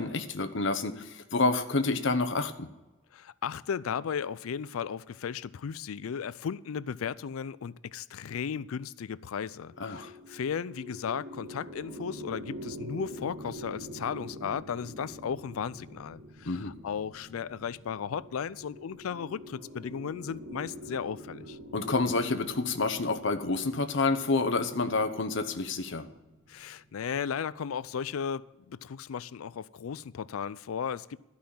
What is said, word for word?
echt wirken lassen. Worauf könnte ich da noch achten? Achte dabei auf jeden Fall auf gefälschte Prüfsiegel, erfundene Bewertungen und extrem günstige Preise. Ach, Fehlen, wie gesagt, Kontaktinfos oder gibt es nur Vorkasse als Zahlungsart, dann ist das auch ein Warnsignal. mhm. Auch schwer erreichbare Hotlines und unklare Rücktrittsbedingungen sind meist sehr auffällig. Und kommen solche Betrugsmaschen auch bei großen Portalen vor oder ist man da grundsätzlich sicher? Nee, leider kommen auch solche Betrugsmaschen auch auf großen Portalen vor. Es gibt